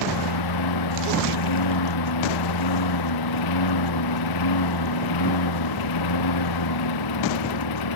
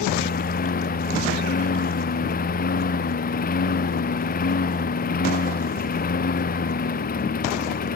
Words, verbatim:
(no speech)